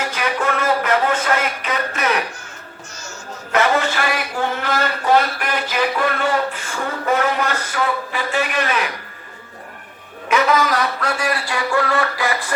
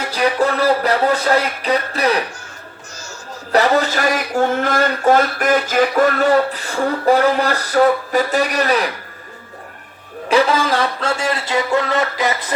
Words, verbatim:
যে কোনো ব্যবসায়িক ক্ষেত্রে ব্যবসায়িক উন্নয়ন কল্পে যে কোনো সুপরামর্শ পেতে গেলে এবং আপনাদের যে কোনো ট্যাক্স